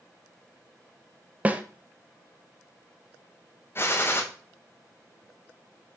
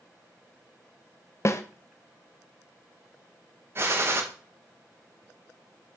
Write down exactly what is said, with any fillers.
(no speech)